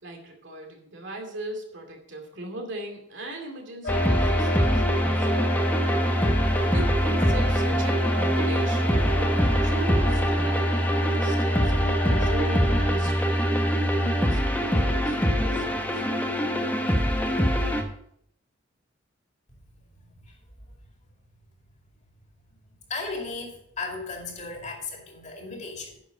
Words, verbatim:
like recording devices, protective clothing, and emergency devices. Even itself such an innovation shows that these steps are designed to restore privacy and users. I believe I would consider accepting the invitation.